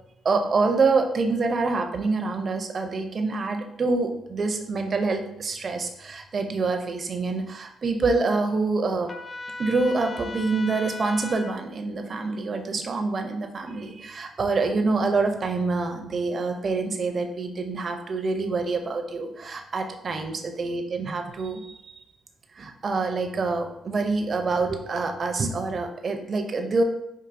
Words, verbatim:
uh, all the things that are happening around us, uh, they can add to this mental health stress that you are facing. And people uh, who uh, grew up being the responsible one in the family or the strong one in the family, or uh, you know, a lot of time uh, they uh, parents say that we didn't have to really worry about you at times. They didn't have to uh, like uh, worry about uh, us, or uh, it, like the